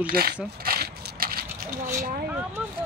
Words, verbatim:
Duracaksın. Vallahi.